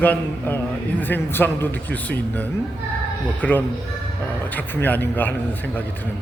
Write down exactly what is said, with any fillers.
어, 인생 무상도 느낄 수 있는 뭐 그런 어, 작품이 아닌가 하는 생각이 드는